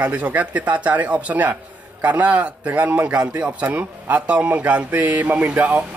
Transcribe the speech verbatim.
Ganti soket kita cari optionnya, karena dengan mengganti option atau mengganti memindah